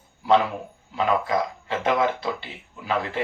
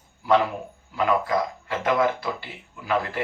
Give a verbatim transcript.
మనము మన యొక్క పెద్దవారితోటి ఉన్న విధేయత